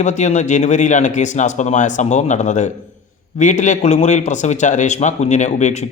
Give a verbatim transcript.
ഇരുപത്തിയൊന്ന് ജനുവരിയിലാണ് കേസിനാസ്പദമായ സംഭവം നടന്നത്. വീട്ടിലെ കുളിമുറിയിൽ പ്രസവിച്ച രേഷ്മ കുഞ്ഞിനെ ഉപേക്ഷിച്ചു.